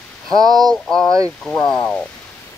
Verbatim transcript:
How I growl.